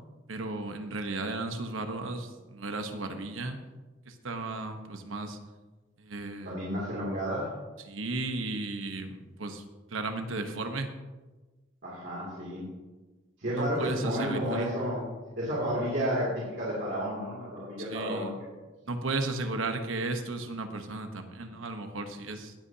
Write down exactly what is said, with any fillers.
pero en realidad eran sus barbas, no era su barbilla, que estaba pues más, eh, También más elongada. sí, pues claramente deforme. Ajá, sí. Sí, es No raro que se puedes pongan como asegurar, eso, esa barbilla típica de faraón, ¿no? La barbilla sí, faraónica. no puedes asegurar que esto es una persona también, ¿no? A lo mejor sí es